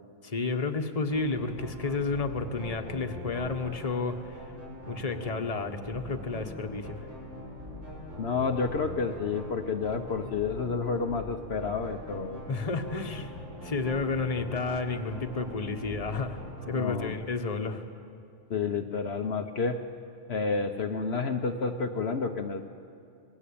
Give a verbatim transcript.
Sí, yo creo que es posible porque es que esa es una oportunidad que les puede dar mucho, mucho de qué hablar. Yo no creo que la desperdicien. No, yo creo que sí, porque ya de por sí ese es el juego más esperado de todos. Sí, ese juego no necesita ningún tipo de publicidad. Ese juego se No, vende solo. sí, literal, más que eh, según la gente está especulando que en el